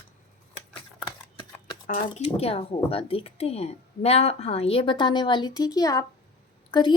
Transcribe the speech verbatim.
आगे क्या होगा देखते हैं। मैं हाँ, ये बताने वाली थी कि आप करिए